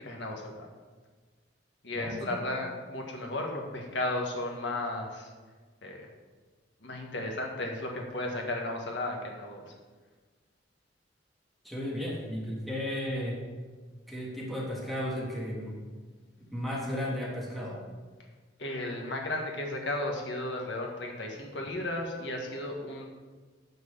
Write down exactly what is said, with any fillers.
en agua salada. Y es, la verdad, mucho mejor. Los pescados son más, eh, más interesantes los que puedes sacar en agua salada que en agua dulce. Se oye bien. ¿Y qué, qué tipo de pescado es el que más grande ha pescado? El más grande que he sacado ha sido de alrededor treinta y cinco libras y ha sido un